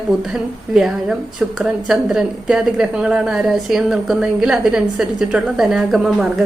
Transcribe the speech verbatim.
ബുധൻ, വ്യാഴം, ശുക്രൻ, ചന്ദ്രൻ ഇത്യാദി ഗ്രഹങ്ങളാണ് ആ രാശിയിൽ നിൽക്കുന്നതെങ്കിൽ അതിനനുസരിച്ചിട്ടുള്ള ധനാഗമ മാർഗം